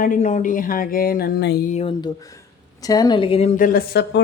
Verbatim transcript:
ಮಾಡಿ ನೋಡಿ. ಹಾಗೆ ನನ್ನ ಈ ಒಂದು ಚಾನಲ್ಗೆ ನಿಮ್ಮದೆಲ್ಲ ಸಪೋರ್ಟ್